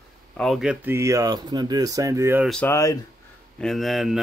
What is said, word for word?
I'll get the, uh, I'm going to do the same to the other side, and then